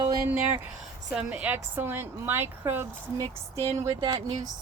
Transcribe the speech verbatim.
in there. Some excellent microbes mixed in with that new